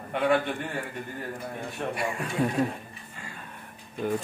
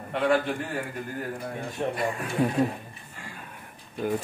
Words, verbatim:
अगर आप जल्दी दे देंगे जल्दी दे देना इंशाल्लाह।